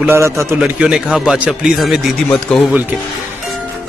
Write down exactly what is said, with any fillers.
बुला रहा था तो लड़कियों ने कहा बादशाह प्लीज हमें दीदी मत कहो बोल के।